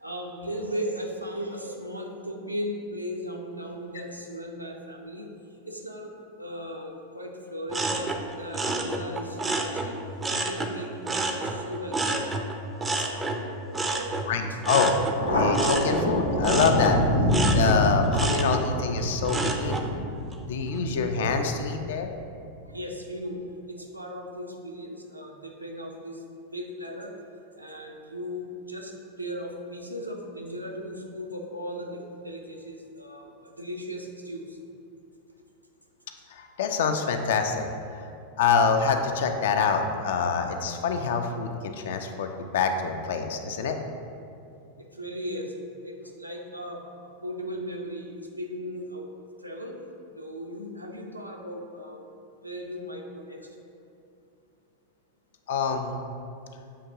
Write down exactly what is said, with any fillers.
Um, near by, I found a small utopian place downtown that's run by a family. It's not uh, quite flourishing, but the area is fascinating and so well lit. Oh, the Indian food. I love that. The hospitality is so genuine. Do you use your hands to eat there? Yes, you do. It's part of the experience. Uh, they bring out this big platter, and you just tear off pieces of injera to scoop up all the de- delicious, uh, delicious stews. That sounds fantastic. I'll have to check that out. Uh, it's funny how food can transport you back to a place, isn't it? It really is. It's like a portable memory. Speaking of travel, do you have you thought about uh, where you might go next? Um,